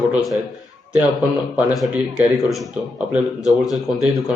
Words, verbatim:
Bottles आहेत ते आपण पाण्यासाठी कॅरी करू शकतो. आपल्या जवळचं कोणत्याही दुकान